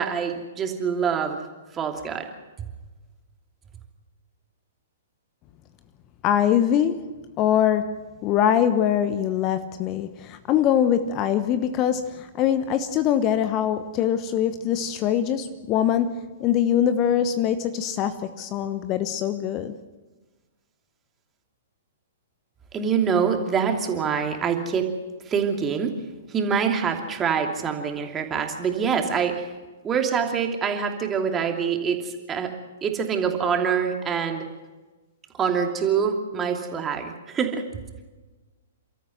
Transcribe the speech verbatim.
I just love False God. Ivy or Right Where You Left Me? I'm going with Ivy because, I mean, I still don't get it how Taylor Swift, the strangest woman in the universe, made such a sapphic song that is so good. And you know, that's why I keep thinking he might have tried something in her past. But yes, I we're sapphic. I have to go with Ivy. It's a, it's a thing of honor, and honor to my flag.